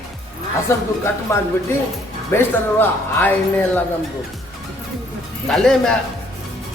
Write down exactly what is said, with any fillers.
ಹಸರ್ದು cut ಮಾಡಿಬಿಟ್ಟು ಬೇಯಿಸ್ತಾರಲ್ವ ಆ ಎಣ್ಣೆ ಎಲ್ಲ ನಮ್ಮದು ತಲೆ ಮ್ಯಾ